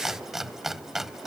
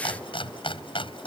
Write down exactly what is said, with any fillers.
(no speech)